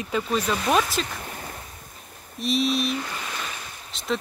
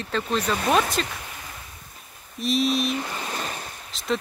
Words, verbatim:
Такой заборчик. И что